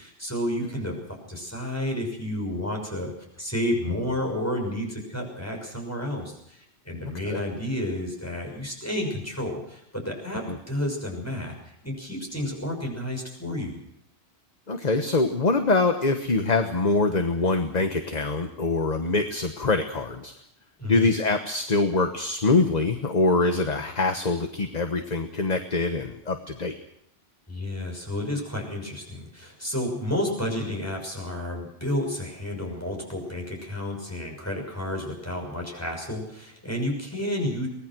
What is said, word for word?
So you can de- decide if you want to save more or need to cut back somewhere else. And the main Okay. idea is that you stay in control, but the app does the math and keeps things organized for you. Okay. So, what about if you have more than one bank account or a mix of credit cards? Do these Mhm. apps still work smoothly, or is it a hassle to keep everything connected and up to date? Yeah, so it is quite interesting. So most budgeting apps are built to handle multiple bank accounts and credit cards without much hassle, and you can use